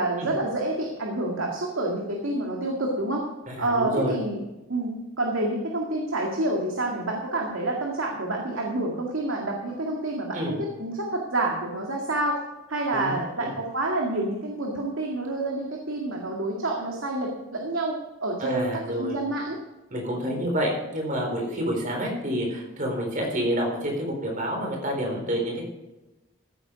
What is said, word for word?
Là rất Ừm. là dễ bị ảnh hưởng cảm xúc bởi những cái tin mà nó tiêu cực, đúng không? À, đúng Ờ, thế rồi. thì ừm, còn về những cái thông tin trái chiều thì sao nhỉ? Bạn có cảm thấy là tâm trạng của bạn bị ảnh hưởng không khi mà đọc những cái thông tin mà bạn không Ừm. biết tính chất thật giả của nó ra sao? Hay Đúng, là lại có ừm. quá là nhiều những cái nguồn thông tin nó đưa ra những cái tin mà nó đối chọi, nó sai lệch lẫn nhau ở trên À, các cái không rồi. gian mạng ấy? Mình cũng thấy như vậy, nhưng mà buổi khi buổi sáng ấy, thì thường mình sẽ chỉ đọc trên cái mục điểm báo mà người ta điểm từ những cái